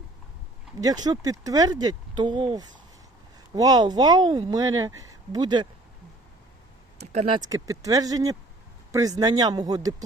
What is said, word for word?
якщо підтвердять, то вау-вау, у мене буде канадське підтвердження признання мого диплому.